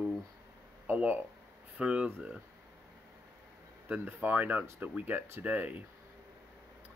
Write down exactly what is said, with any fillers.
a lot further than the finance that we get today.